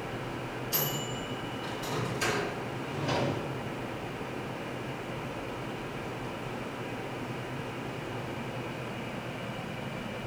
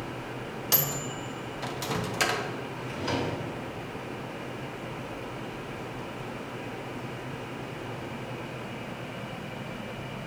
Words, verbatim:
(no speech)